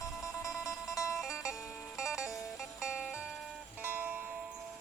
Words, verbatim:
(no speech)